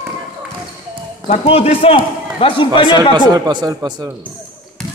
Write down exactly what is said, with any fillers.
Paco, descends. Va sous le panier, Paco. Pas seul, pas seul, pas seul.